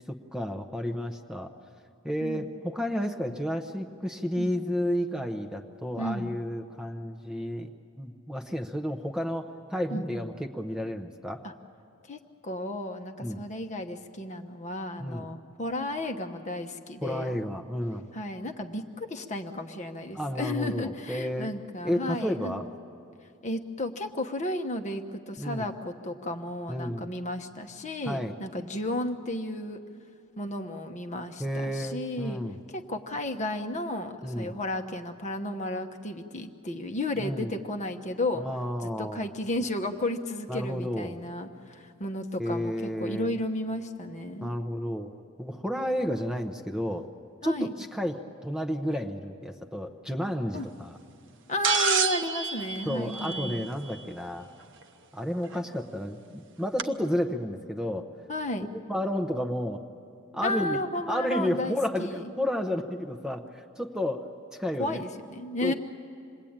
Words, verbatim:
そっか、わかりました。えー、他にあれですか、ジュラシックシリーズ以外だと、ああいうん。う感じが好きなんですか？それとも他のタイプの映画もうん。結構見られるんですか？あ、結構、なんかうん。それ以外で好きなのは、あうん。の、ホラー映画も大好きホラー映で、画。うん。はい、なんかびっくりしたいのかもしれないであ、す。なるほど。えなんか、ー、えはい、なん例えば？えっと、結構古いのでいくと、うん。貞子とかもなんかうん。見ましたし、はい。なんか呪怨っていうものも見ましたへえ、うし、ん。結構海外のそういううん。ホラー系のパラノーマルアクティビティっていう幽霊出てうん。こないけど、ずっとあ怪奇現象が起こり続あ、なるけるみたいほど。なものとへかも結構いろいえ、ろ見ましたね。なるほど。僕、ホラー映画じゃないんですけど、ちょっはい。と近い隣ぐらいにいるやつだと、ジュマンジとか、ああ、ありますね。はそう、いはい。あとね、なんだっけな。あれもおかしかったな。またちょっとずれてるんですけど、はい。ホームアローンとかも、ある意味、ああ、ホームある意味アローン大ホラーじゃ、好き。ホラーじゃないけどさ、ちょっと近いよ怖いね。ですよね。そう